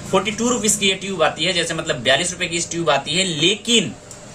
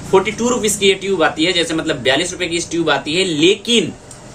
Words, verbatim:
forty two rupees की ये tube आती है, जैसे मतलब बयालीस रुपए की इस ट्यूब आती है, लेकिन